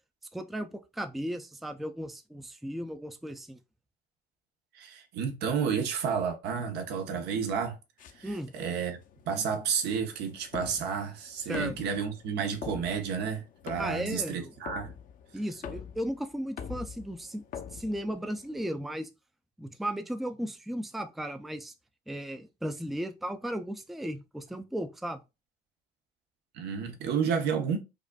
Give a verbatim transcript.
descontrair um pouco a cabeça, sabe? Ver alguns uns filmes, algumas coisas assim. Então, eu ia te falar, ah, daquela outra vez lá, Hum, é, passar pra você, fiquei de te passar, você certo. queria ver um filme mais de comédia, né? Ah, Pra é? desestressar. Isso. Eu, eu nunca fui muito fã, assim, do ci- cinema brasileiro, mas ultimamente eu vi alguns filmes, sabe, cara, mais é, brasileiro e tal. Cara, eu gostei. Gostei um pouco, sabe? Hum, eu já vi algum.